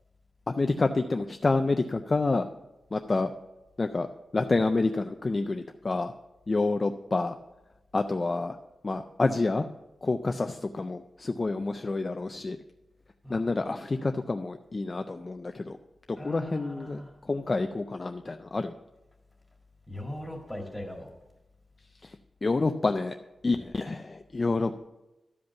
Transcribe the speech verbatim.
アメリカって言っても北アメリカか、またなんかラテンアメリカの国々とか、ヨーロッパ、あとはまあアジア、コーカサスとかもすごい面白いだろうし、なんならアフリカとかもいいなと思うんだけど、どこら辺があ今回行こうかなみたいなのある？ーヨーロッパ行きたいかも。ヨーロッパね、いいね。ヨーロッ